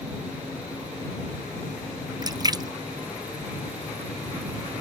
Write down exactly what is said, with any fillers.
(no speech)